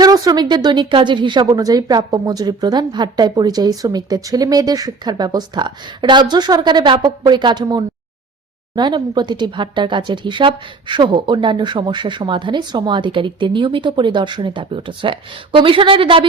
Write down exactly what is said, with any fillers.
এছাড়াও শ্রমিকদের দৈনিক কাজের হিসাব অনুযায়ী প্রাপ্য মজুরি প্রদান, ভাট্টায় পরিযায়ী শ্রমিকদের ছেলে মেয়েদের শিক্ষার ব্যবস্থা, রাজ্য সরকারের ব্যাপক পরিকাঠামো উন্নয়ন এবং প্রতিটি ভাট্টার কাজের হিসাব সহ অন্যান্য সমস্যা সমাধানে শ্রম আধিকারিকদের নিয়মিত পরিদর্শনের দাবি উঠেছে। কমিশনারের দাবি